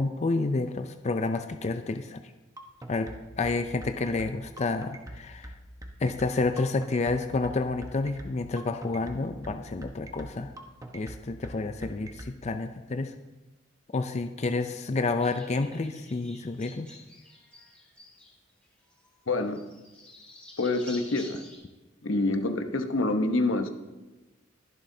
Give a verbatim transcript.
y de los programas que quieras utilizar. Hay gente que le gusta este, hacer otras actividades con otro monitor y mientras va jugando van haciendo otra cosa. Este te podría servir si planeas hacer eso. O si quieres grabar gameplays y subirlos. Bueno, pues elegí esa y encontré que es como lo mínimo de